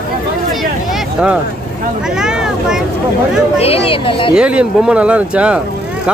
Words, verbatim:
Alien பொம்மை நல்லா இருந்துச்சா?